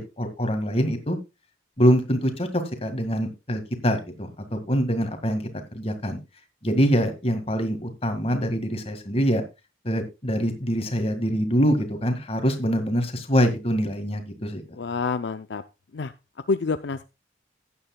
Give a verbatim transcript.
or orang lain itu, belum tentu cocok sih Kak dengan, eee, kita gitu ataupun dengan apa yang kita kerjakan. Jadi ya yang paling utama dari diri saya sendiri ya, eee, dari diri saya diri dulu gitu kan, harus benar-benar sesuai gitu nilainya gitu sih Kak. Wah, mantap. Nah, aku juga penas